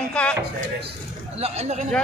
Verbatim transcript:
Ang laki na